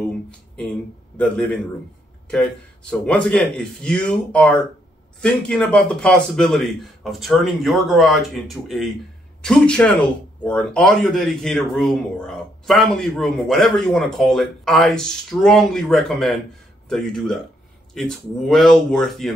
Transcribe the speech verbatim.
room in the living room. Okay, so once again, if you are thinking about the possibility of turning your garage into a two channel or an audio dedicated room or a family room or whatever you want to call it, I strongly recommend that you do that. It's well worth the investment.